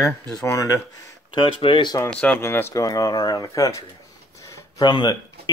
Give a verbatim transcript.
Just wanted to touch base on something that's going on around the country. From the